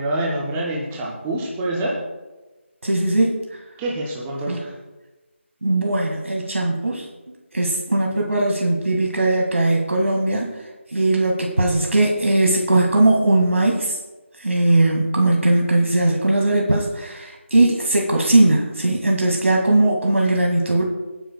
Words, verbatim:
Acaba de nombrar el champús, ¿puede ser? Sí, sí, sí. ¿Qué es eso, Control? Bueno, el champús es una preparación típica de acá de Colombia y lo que pasa es que eh, se coge como un maíz, eh, como el que, que se hace con las arepas, y se cocina, ¿sí? Entonces queda como, como el granito